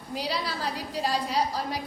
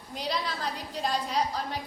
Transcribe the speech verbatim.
मेरा नाम आदित्य राज है और मैं